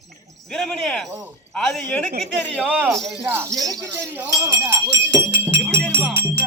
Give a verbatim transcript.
வீரமணி அது எனக்கு தெரியும் எனக்கு தெரியும் எப்படி தெரியுமா